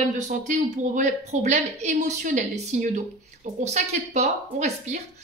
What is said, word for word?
de santé ou pour problèmes émotionnels, les signes d'eau. Donc on ne s'inquiète pas, on respire.